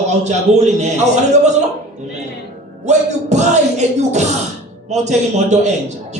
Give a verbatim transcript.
Oh, hallelujah. When you buy a new car,